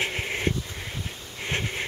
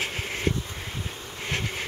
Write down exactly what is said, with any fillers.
(no speech)